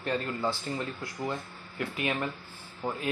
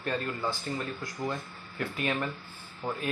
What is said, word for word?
प्यारी और लास्टिंग वाली खुशबू है, फिफ्टी एम एल और